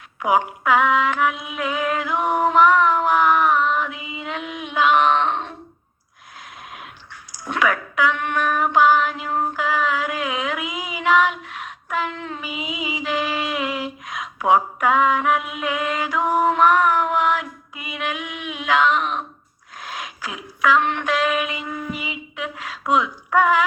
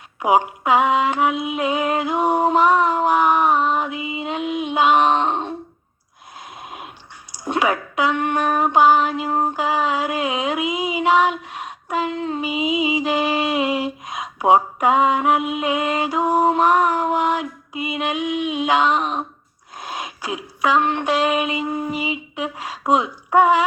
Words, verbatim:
പൊട്ടനല്ലേതു മാവാതിനെല്ലാം പെട്ടെന്ന് പാഞ്ഞു കരേറിനാൽ തന്മീതേ പൊട്ടനല്ലേതു മാവാറ്റിനെല്ലാം ചിത്തം തെളിഞ്ഞിട്ട് പുത്ത